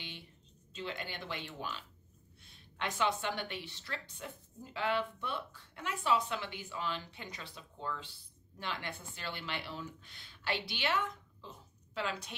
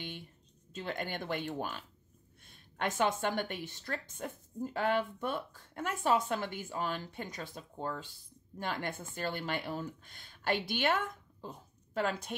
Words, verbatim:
do it any other way you want. I saw some that they use strips of, of book, and I saw some of these on Pinterest, of course. Not necessarily my own idea, but I'm taking